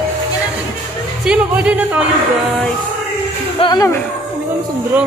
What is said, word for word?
Sige, mag-order na tayo, guys. Ah, alam, hindi kami sundro.